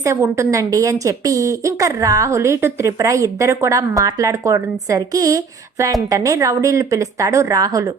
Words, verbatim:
ఉంటుందండి అని చెప్పి ఇంకా రాహుల్ ఇటు త్రిపుర ఇద్దరు కూడా మాట్లాడుకోవడం సరికి వెంటనే రౌడీలు పిలుస్తాడు రాహుల్.